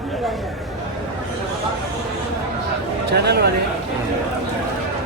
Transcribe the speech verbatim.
चॅनलवाले